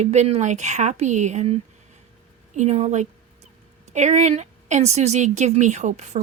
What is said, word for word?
I've been like happy, and you know, like Aaron and Susie give me hope for